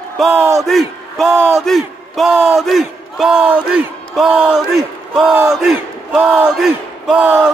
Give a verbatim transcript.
Baldy, Baldy, Baldy, Baldy, Baldy, Baldy, Baldy, Baldy.